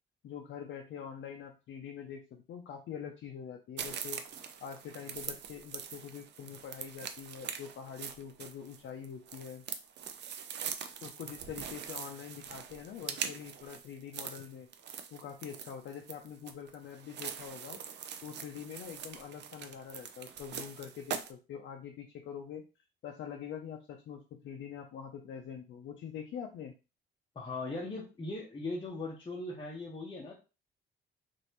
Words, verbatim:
जो घर बैठे ऑनलाइन आप थ्री डी में देख सकते हो, काफी अलग चीज हो जाती है। जैसे आज के टाइम पे बच्चे बच्चों को जो स्कूल में पढ़ाई जाती है, जो पहाड़ी के ऊपर जो ऊंचाई होती है, तो उसको जिस तरीके से ऑनलाइन दिखाते हैं ना वर्चुअली थोड़ा थ्री डी मॉडल में, वो काफ़ी अच्छा होता है। जैसे आपने गूगल का मैप भी देखा होगा, तो वो थ्री डी में ना एकदम अलग सा नज़ारा रहता है, उसका जूम करके देख सकते हो, आगे पीछे करोगे तो ऐसा लगेगा कि आप सच में उसको थ्री डी में आप वहाँ पे प्रेजेंट हो। वो चीज़ देखी है आपने? हाँ यार, ये ये ये जो वर्चुअल है, ये वही है ना